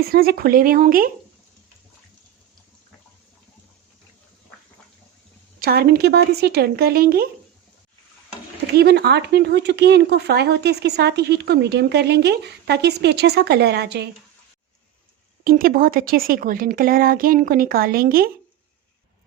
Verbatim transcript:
इस तरह से खुले हुए होंगे। चार मिनट के बाद इसे टर्न कर लेंगे। तकरीबन आठ मिनट हो चुके हैं इनको फ्राई होते। इसके साथ ही हीट को मीडियम कर लेंगे ताकि इस पर अच्छा सा कलर आ जाए। इन पे बहुत अच्छे से गोल्डन कलर आ गया, इनको निकाल लेंगे।